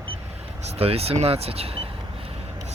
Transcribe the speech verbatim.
сто вісімнадцять,